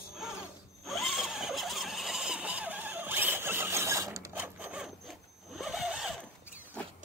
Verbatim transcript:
(no speech)